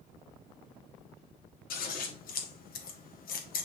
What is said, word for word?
(no speech)